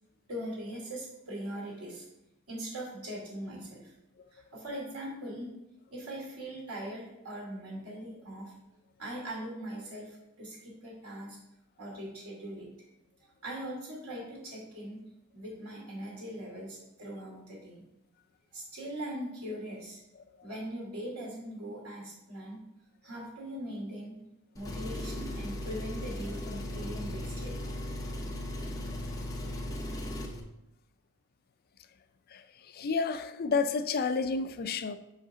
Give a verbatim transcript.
to reassess priorities instead of judging myself. For example, if I feel tired or mentally off, I allow myself to skip a task or reschedule it. I also try to check in with my energy levels throughout the day. Still, I'm curious, when your day doesn't go as planned, how do you maintain motivation and prevent the day from feeling wasted? Yeah, that's a challenging for sure.